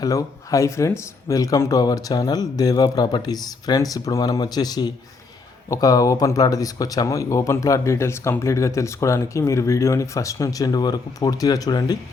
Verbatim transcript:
Hello hi friends, welcome to our channel దేవా properties. Friends, ఇప్పుడు మనం వచ్చేసి ఒక ఓపెన్ ప్లాట్ తీసుకొచ్చాము. ఈ ఓపెన్ ప్లాట్ డీటెయిల్స్ కంప్లీట్గా తెలుసుకోవడానికి మీరు వీడియోని ఫస్ట్ నుంచి ఎండ్ వరకు పూర్తిగా చూడండి.